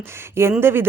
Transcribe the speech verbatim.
எந்தவித